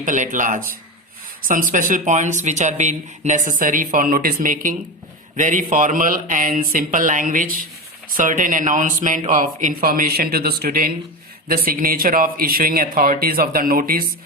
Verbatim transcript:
people at large. Some special points which are being necessary for notice making: very formal and simple language, certain announcement of information to the student, the signature of issuing authorities of the notice